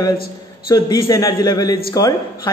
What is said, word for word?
levels. So this energy level is called high